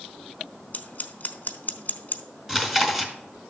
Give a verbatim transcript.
(no speech)